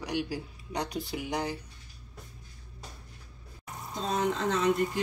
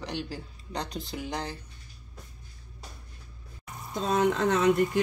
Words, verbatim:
بقلبي لا تنسوا اللايك. طبعا انا عندي كيلو